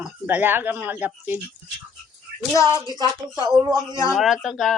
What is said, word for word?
Galagang mga gapsid. Nga, gikatong sa ulo ang yan. Mara to ga.